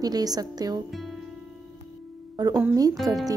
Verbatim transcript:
भी ले सकते हो और उम्मीद करती